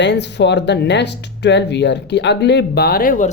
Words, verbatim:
plans for the next twelve year कि अगले बारह वर्ष